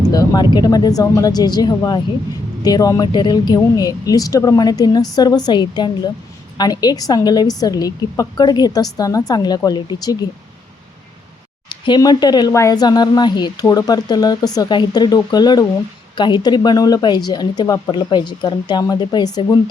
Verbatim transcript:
सांगितलं मार्केटमध्ये जाऊन मला जे जे हवं आहे ते रॉ मटेरियल घेऊन ये. लिस्टप्रमाणे तिनं सर्व साहित्य आणलं. आणि एक सांगायला विसरली की पक्कड घेत असताना चांगल्या क्वालिटीची घे. हे मटेरियल वाया जाणार नाही. थोडंफार त्याला कसं काहीतरी डोकं लढवून काहीतरी बनवलं पाहिजे आणि ते वापरलं पाहिजे, कारण त्यामध्ये पैसे गुंत